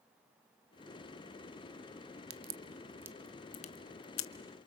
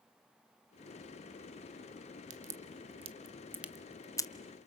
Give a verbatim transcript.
(no speech)